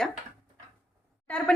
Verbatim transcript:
तर पण